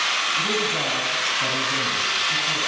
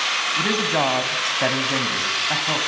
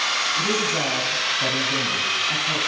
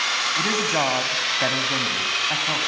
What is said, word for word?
It is a job that is dangerous. I felt